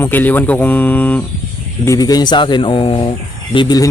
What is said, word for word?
Kung kiliwan ko kung ibibigay niya sa akin o bibilhin